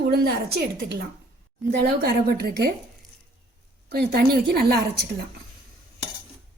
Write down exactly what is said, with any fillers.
உளுந்து அரைச்சி எடுத்துக்கலாம். இந்த அளவுக்கு அரைப்பட்டிருக்கு. கொஞ்சம் தண்ணி ஊற்றி நல்லா அரைச்சிக்கலாம்.